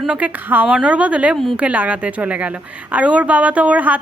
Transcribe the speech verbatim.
অন্যকে খাওয়ানোর বদলে মুখে লাগাতে চলে গেল। আর ওর বাবা তো ওর হাত